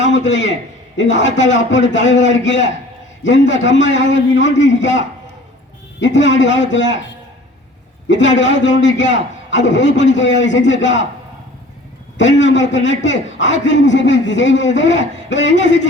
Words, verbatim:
கிராமத்திலேயே எங்க ஆத்தால அப்போது தலைவராக இருக்கல எந்த கம்மாய் நீ நோண்டி இருக்கா இத்தனை ஆண்டு காலத்துல இத்தனை ஆண்டு காலத்துல நோண்டி இருக்கா அது பொதுப்பணித்துறை செஞ்சிருக்கா தென்னை மரத்தை நட்டு ஆக்கிரமிப்பு செய்வதை தவிர வேற என்ன செஞ்சு